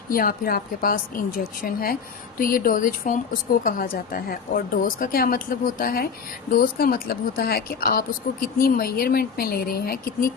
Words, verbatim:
या फिर आपके पास इंजेक्शन है तो ये डोजेज फॉर्म उसको कहा जाता है। और डोज का क्या मतलब होता है? डोज का मतलब होता है कि आप उसको कितनी मेजरमेंट में ले रहे हैं, कितनी